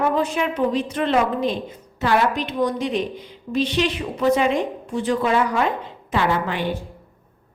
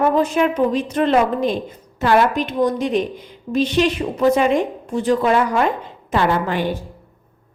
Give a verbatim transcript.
অমাবস্যার পবিত্র লগ্নে তারাপীঠ মন্দিরে বিশেষ উপচারে পুজো করা হয় তারা মায়ের।